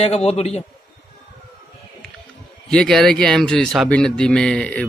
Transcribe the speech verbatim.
बहुत बढ़िया। ये कह रहे कि अहम साबिर नदी में